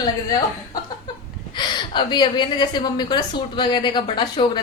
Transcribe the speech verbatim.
लग जाओ। अभी अभी ना जैसे मम्मी को ना सूट वगैरह का बड़ा शौक रहता